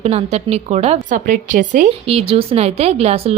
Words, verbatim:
అంతటిని కూడా సపరేట్ చేసి ఈ జ్యూస్ ని అయితే గ్లాసుల్లో